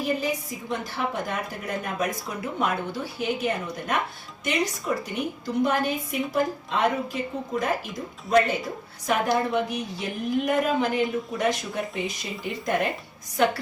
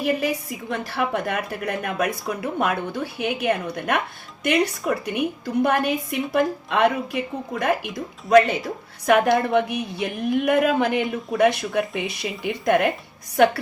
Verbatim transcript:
ಮನೆಯಲ್ಲೇ ಸಿಗುವಂತಹ ಪದಾರ್ಥಗಳನ್ನ ಬಳಸಿಕೊಂಡು ಮಾಡುವುದು ಹೇಗೆ ಅನ್ನೋದನ್ನ ತಿಳಿಸ್ಕೊಡ್ತೀನಿ. ತುಂಬಾನೇ ಸಿಂಪಲ್, ಆರೋಗ್ಯಕ್ಕೂ ಕೂಡ ಇದು ಒಳ್ಳೆಯದು. ಸಾಧಾರಣವಾಗಿ ಎಲ್ಲರ ಮನೆಯಲ್ಲೂ ಕೂಡ ಶುಗರ್ ಪೇಷಂಟ್ ಇರ್ತಾರೆ. ಸಕ್ಕರೆ